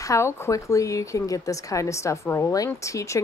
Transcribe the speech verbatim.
how quickly you can get this kind of stuff rolling, teaching